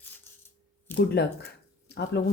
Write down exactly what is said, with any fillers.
good luck आप लोगों